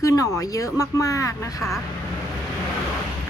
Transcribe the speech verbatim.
คือหน่อเยอะมากๆนะคะ